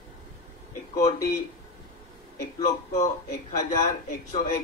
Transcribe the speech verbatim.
एक कोटी, एक लक्ष, एक हजार, एक सौ एक